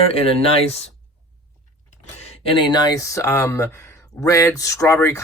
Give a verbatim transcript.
in a nice, in a nice um, red strawberry